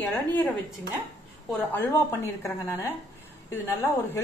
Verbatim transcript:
இளநீரை வச்சுங்க ஒரு அல்வா பண்ணியிருக்கிறேங்க நான். இது நல்லா ஒரு